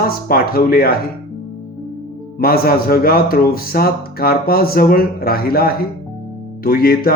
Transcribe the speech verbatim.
पाठवले आहे. माझा झगात रोवसात कार्पास जवळ राहिला आहे. तो येत